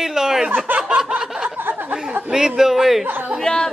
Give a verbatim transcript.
Lord. Lead the way.